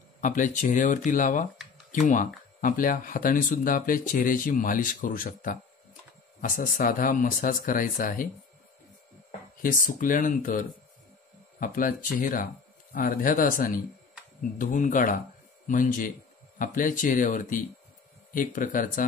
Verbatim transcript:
आपल्या चेहऱ्यावरती लावा किंवा आपल्या हाताने सुद्धा आपल्या चेहऱ्याची मालिश करू शकता। असा साधा मसाज करायचा आहे। हे सुकल्यानंतर आपला चेहरा अर्ध्या तासाने धुवून काढा, म्हणजे आपल्या चेहऱ्यावरती एक प्रकारचा